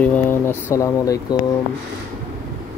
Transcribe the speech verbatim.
Everyone, assalamu alaikum.